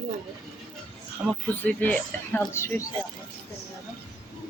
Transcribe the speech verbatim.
Ama fuzuli alışveriş yapmak istemiyorum.